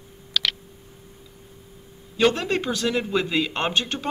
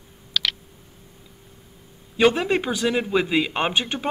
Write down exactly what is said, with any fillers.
You'll then be presented with the object or